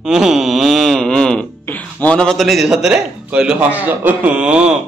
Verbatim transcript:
ମନ ପତ ନେଇ ସତରେ କହିଲୁ ହସ